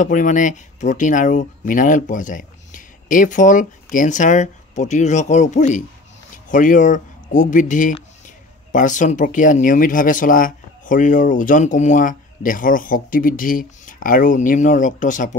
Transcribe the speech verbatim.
পৰিমাণে প্ৰটিন আৰু মিনাৰেল পোৱা যায় এই ফল কেন্সাৰ প্ৰতিৰোধকৰ উপৰি শৰীৰৰ কোষ বৃদ্ধি পাচন প্ৰক্ৰিয়া নিয়মিতভাৱে চলা শৰীৰৰ ওজন কমোৱা দেহৰ শক্তি বৃদ্ধি আৰু নিম্ন ৰক্তচাপ